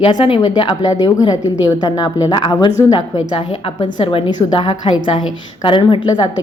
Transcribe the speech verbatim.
याचा नैवेद्य आपल्या देवघरातील देवतांना आपल्याला आवर्जून दाखवायचा आहे. आपण सर्वांनी सुद्धा हा खायचा आहे, कारण म्हटलं जातं